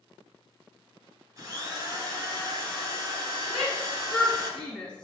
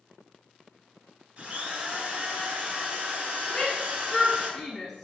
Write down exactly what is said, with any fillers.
Enos